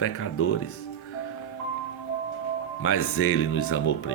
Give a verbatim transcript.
pecadores, mas Ele nos amou primeiro.